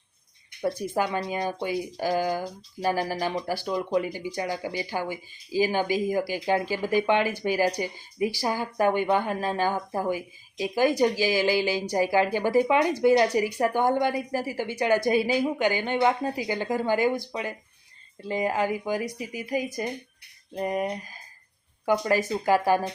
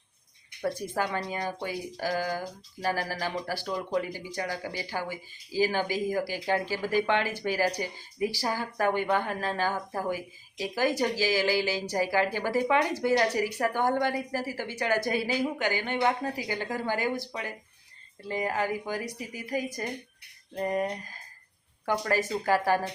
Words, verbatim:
પછી સામાન્ય કોઈ નાના નાના મોટા સ્ટોલ ખોલીને બિચારા બેઠા હોય એ ન બેસી શકે, કારણ કે બધે પાણી જ ભર્યા છે. રિક્ષા હાંકતા હોય, વાહન નાના હાંકતા હોય, એ કઈ જગ્યાએ લઈ લઈને જાય, કારણ કે બધે પાણી જ ભર્યા છે. રિક્ષા તો હાલવાની જ નથી, તો બિચારા જઈ નહીં શું કરે, એનો વાક નથી, એટલે ઘરમાં રહેવું જ પડે. એટલે આવી પરિસ્થિતિ થઈ છે. એટલે કપડાં સુકાતા નથી.